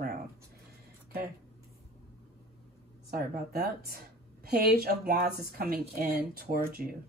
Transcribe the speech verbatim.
around. Okay. Sorry about that. Page of Wands is coming in towards you.